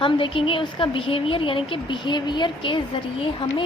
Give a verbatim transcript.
हम देखेंगे उसका बिहेवियर, यानी कि बिहेवियर के ज़रिए हमें